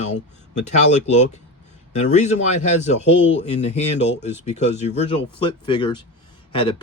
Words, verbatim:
know, metallic look. Now the reason why it has a hole in the handle is because the original flip figures had a